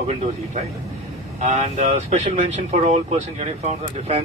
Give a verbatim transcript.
window seat, right? And uh, special mention for all person uniformed and defense.